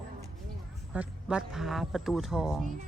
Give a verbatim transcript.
วัดวัดผาประตูทอง